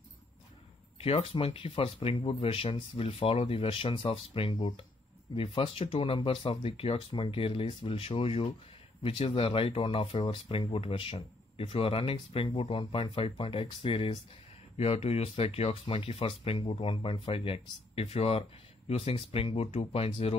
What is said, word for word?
Kiosk Monkey for Spring Boot versions will follow the versions of Spring Boot. The first two numbers of the Kiosk Monkey release will show you which is the right one of your Spring Boot version. If you are running Spring Boot one point five point x series, you have to use the Kiosk Monkey for Spring Boot one point five x. If you are using Spring Boot two point oh